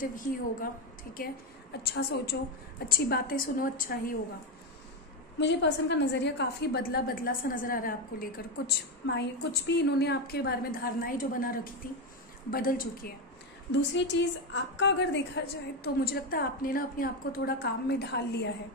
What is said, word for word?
ही होगा, ठीक है। अच्छा सोचो, अच्छी बातें सुनो, अच्छा ही होगा। मुझे पर्सन का नज़रिया काफ़ी बदला बदला सा नज़र आ रहा है आपको लेकर। कुछ माइंड कुछ भी इन्होंने आपके बारे में धारणाएं जो बना रखी थी बदल चुकी है। दूसरी चीज़ आपका अगर देखा जाए तो मुझे लगता है आपने ना अपने आप को थोड़ा काम में ढाल लिया है।